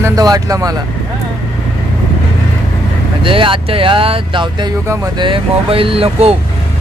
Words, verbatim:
आनंद वाटला मला. म्हणजे आजच्या या धावत्या युगामध्ये मोबाईल नको